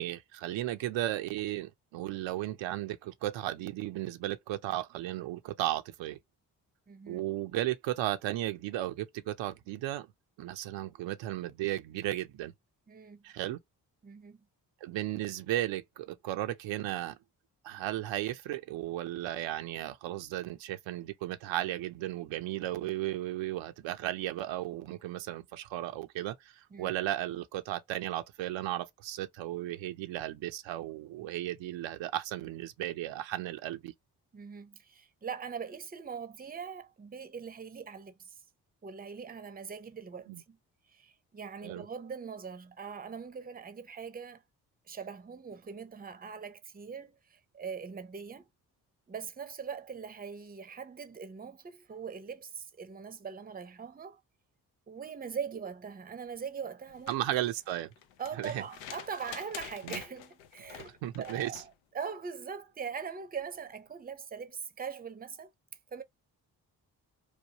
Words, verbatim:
خلّينا كده إيه، نقول لو أنتِ عندِك القطعة دي، دي بالنسبة لِك قطعة خلّينا نقول قطعة عاطفية، اهم. وجالِك قطعة تانية جديدة أو جبتِ قطعة جديدة مثلًا قيمتها المادية كبيرة جدًا، إمم. حلو؟ اهم. بالنسبة لِك قرارِك هنا هل هيفرق والّا يعني خلاص ده أنتِ شايفة إن دي قيمتها عالية جدًا وجميلة و، و، و، و، وهتبقى غالية بقى وممكن مثلًا فشخرة أو كده، والّا إمم. لأ القطعة التانية العاطفية اللي أنا أعرف قصتها وهي دي اللي هالبسها وهي دي اللي هت أحسن بالنسبة لي، أحَنّ لقلبي؟ اهم. لأ، أنا باقيس المواضيع باللي هيليق على اللبس، واللي هيليق على مزاجي دلوقتي. يعني حلو. بغض النظر آآ أنا ممكن فعلًا أجيب حاجة شبههم وقيمتها أعلى كتير آآ المادية، بس في نفس الوقت اللي هيحدد الموقف هو اللبس، المناسبة اللي أنا رايحاها، ومزاجي وقتها، أنا مزاجي وقتها أهم ممكن حاجة الstyle آه تمام. طبعًا، آه طبعًا أهم حاجة. ف ماشي. آه بالضبط، يعني أنا ممكن مثلًا أكون لابسة لبس casual مثلًا فم